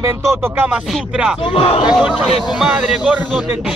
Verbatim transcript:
Inventó tu Kama Sutra. La concha de tu madre, gordo, te